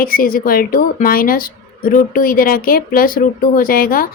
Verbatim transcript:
x is equal to minus root two इधर आके plus root two हो जाएगा